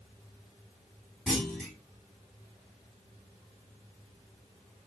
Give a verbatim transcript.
(no speech)